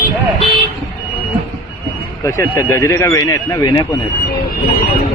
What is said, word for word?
कशा आहेत त्या? गजरे का वेण्या आहेत ना? वेण्या पण आहेत.